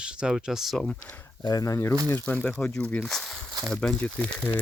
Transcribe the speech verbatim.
cały czas są. Na nie również będę chodził, więc będzie tych